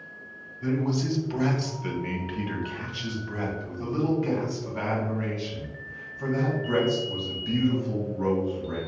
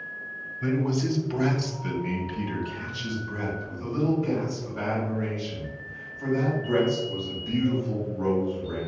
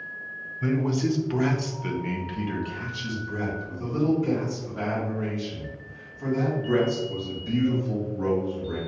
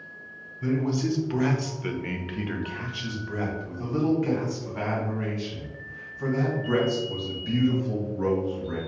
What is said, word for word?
But it was his breast that made Peter catch his breath with a little gasp of admiration, for that breast was a beautiful rose red.